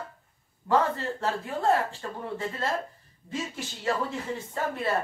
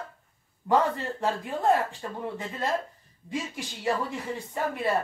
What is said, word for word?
bazıları diyorlar işte bunu dediler. Bir kişi Yahudi Hristiyan bile